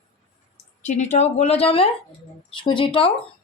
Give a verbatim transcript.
চিনিটাও গলে যাবে, সুজিটাও